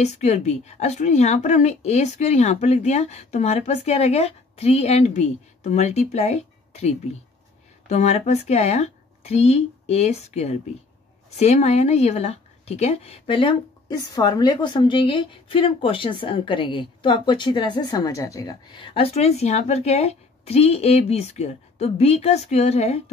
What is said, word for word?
Square B. अब student यहाँ पर हमने ए स्क्वायर यहाँ पर लिख दिया तो हमारे पास क्या रह गया थ्री एंड बी, तो मल्टीप्लाई थ्री बी, तो हमारे पास क्या आया थ्री ए स्क्वायर बी। सेम आया ना ये वाला, ठीक है। पहले हम इस फॉर्मूले को समझेंगे फिर हम क्वेश्चन करेंगे तो आपको अच्छी तरह से समझ आ जाएगा। अब स्टूडेंट्स यहाँ पर क्या है थ्री ए बी स्क्वायर, तो बी का स्क्वायर है